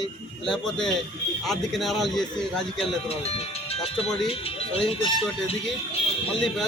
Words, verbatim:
లేకపోతే ఆర్థిక నేరాలు చేసి రాజకీయాల్లో ఎదురాలి. కష్టపడి స్వయం కృషితో ఎదిగి మళ్ళీ